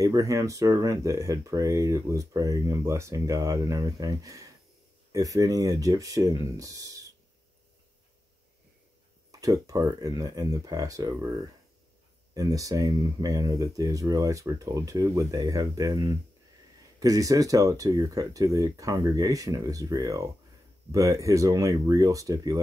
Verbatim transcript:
Abraham's servant that had prayed, was praying and blessing God and everything. If any Egyptians took part in the in the Passover in the same manner that the Israelites were told to, would they have been? Because he says, "Tell it to your to the congregation of Israel," but his only real stipulation